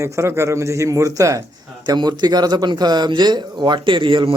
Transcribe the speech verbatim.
खरोखर म्हणजे ही मूर्ती आहे, त्या मूर्तिकाराचं पण म्हणजे वाटते रिअल मध्ये.